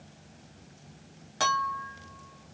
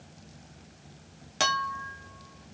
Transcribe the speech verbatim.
(no speech)